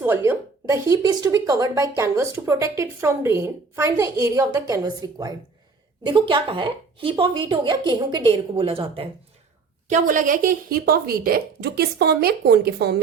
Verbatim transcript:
volume. The heap is to be covered by canvas to protect it from rain. Find the area of the canvas required. देखो क्या कहा है, heap of wheat हो गया, गेहूं के ढेर को बोला जाता है. क्या बोला गया कि heap of wheat है जो किस फॉर्म में, कोन के फॉर्म में.